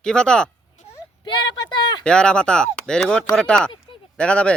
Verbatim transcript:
কি পাতা পেয়ারা পাতা পেয়ারা পাতা ভেরি গুড পরেরটা দেখা যাবে